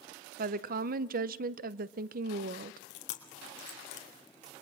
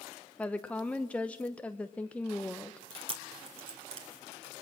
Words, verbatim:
by the common judgment of the thinking world.